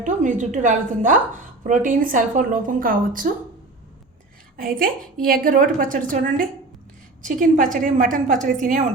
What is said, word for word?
మీ జుట్టు రాలుతుందా? Protein, sulphur లోపం కావచ్చు. అయితే ఈ ఎగ్ రోటి పచ్చడి చూడండి, చికెన్ పచ్చడి, మటన్ పచ్చడి తినే